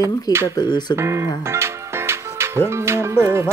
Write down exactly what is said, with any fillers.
Đến khi ta tự xưng thương em bơ vơ.